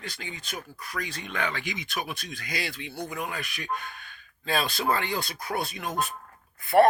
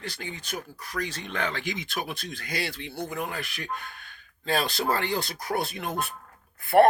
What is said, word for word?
This nigga be talking crazy loud. Like, he be talking to his hands, be moving all that shit. Now, somebody else across, you know, far